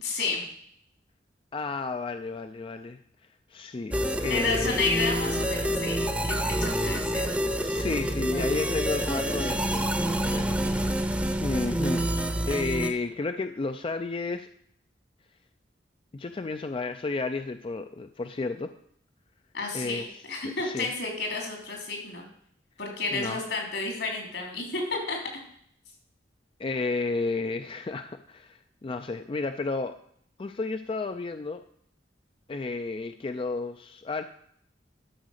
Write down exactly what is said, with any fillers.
Sí. Ah, vale, vale, vale. Sí. Eh... Es una idea más o menos, sí. Sí, sí, ahí estoy con algo. Eh, creo que los Aries. Yo también son, soy Aries, de por, por cierto. Ah, sí. Eh, sí. Pensé que eras otro signo. Porque eres no. bastante diferente a mí. eh, no sé, mira, pero justo yo he estado viendo eh, que los. Ah,